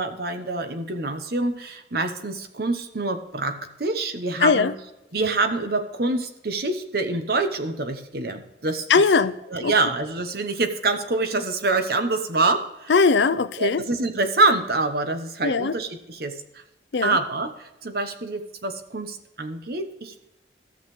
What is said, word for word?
war in der im Gymnasium meistens Kunst nur praktisch. Wir Ah haben ja. wir haben über Kunstgeschichte im Deutschunterricht gelernt. Das Ah das ja, ja, okay. also das finde ich jetzt ganz komisch, dass es für euch anders war. Ah ja, Das okay. ist interessant aber, dass es halt Ja, unterschiedlich ist. ja. Aber zum Beispiel jetzt, was Kunst angeht, ich